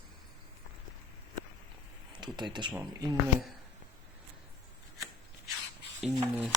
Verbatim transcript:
Tutaj też mam inny, inny